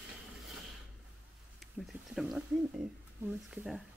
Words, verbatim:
Vi tyckte de var fina ju, om man skulle